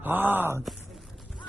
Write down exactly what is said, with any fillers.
아